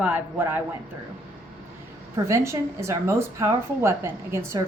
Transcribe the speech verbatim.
survive what I went through. Prevention is our most powerful weapon against cervical